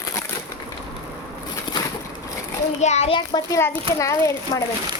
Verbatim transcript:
ನಿಮಗೆ ಯಾರು ಯಾಕೆ ಗೊತ್ತಿಲ್ಲ ಅದಕ್ಕೆ ನಾವೇ ಹೆಲ್ಪ್ ಮಾಡಬೇಕು.